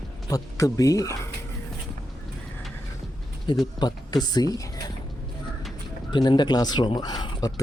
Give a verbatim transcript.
பத்து பி, ഇത് പത്ത് സി, പിന്നെ എൻ്റെ ക്ലാസ് റൂം പത്ത്